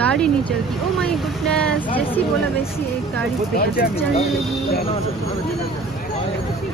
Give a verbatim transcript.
गाड़ी नहीं चलती। ओ माय गुडनेस, जैसी बोला वैसी एक गाड़ी पे चलने लगी।